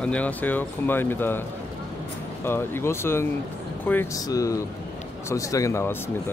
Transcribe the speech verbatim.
안녕하세요, 쿤마입니다. 어, 이곳은 코엑스 전시장에 나왔습니다.